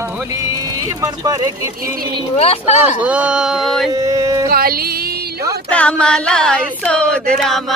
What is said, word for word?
भोली मन परेकी तिमी काली लोटामालाई सोध रामा।